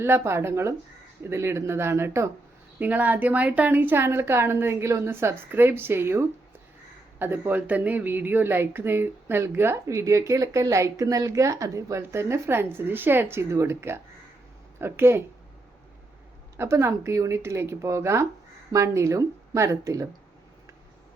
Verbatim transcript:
എല്ലാ പാഠങ്ങളും ഇതിലിടുന്നതാണ് കേട്ടോ. നിങ്ങൾ ആദ്യമായിട്ടാണ് ഈ ചാനൽ കാണുന്നതെങ്കിൽ ഒന്ന് സബ്സ്ക്രൈബ് ചെയ്യൂ. അതുപോലെ തന്നെ വീഡിയോ ലൈക്ക് നൽകുക, വീഡിയോയ്ക്കൊക്കെ ലൈക്ക് നൽകുക. അതേപോലെ തന്നെ ഫ്രണ്ട്സിന് ഷെയർ ചെയ്ത് കൊടുക്കുക. ഓക്കെ, അപ്പോൾ നമുക്ക് യൂണിറ്റിലേക്ക് പോകാം. മണ്ണിലും മരത്തിലും.